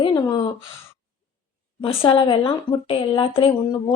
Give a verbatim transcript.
நம்ம மசாலாவெல்லாம் முட்டை எல்லாத்துலேயும் ஒன்று போல்